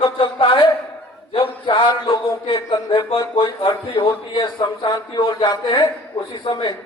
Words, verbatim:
कब चलता है? जब चार लोगों के कंधे पर कोई अर्थी होती है, शमशान की ओर जाते हैं, उसी समय